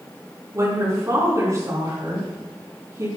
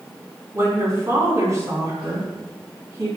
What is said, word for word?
When her father saw her, he